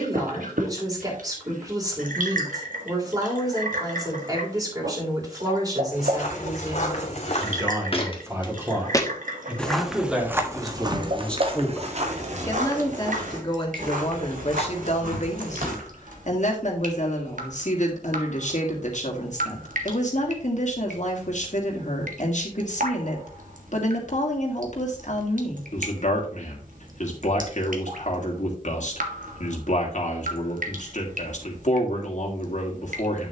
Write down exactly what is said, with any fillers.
yard, which was kept scrupulously neat, where flowers and plants of every description would flourishes inside easily. She died at five o'clock, and after that his daughter was three. He had not intended to go into the water, but she had donned a bathing suit, and left Mademoiselle alone, seated under the shade of the children's tent. It was not a condition of life which fitted her, and she could see in it, but an appalling and hopeless ennui. It was a dark man. His black hair was powdered with dust, and his black eyes were looking steadfastly forward along the road before him.